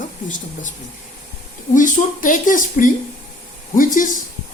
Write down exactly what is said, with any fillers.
twist of the spring. We should take a spring which is